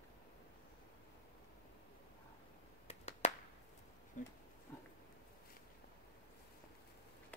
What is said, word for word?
Snyggt.